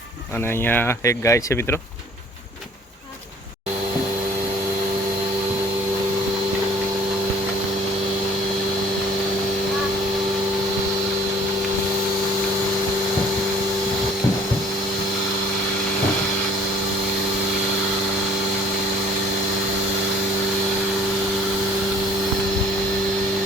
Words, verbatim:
અને અહીંયા એક ગાય છે મિત્રો.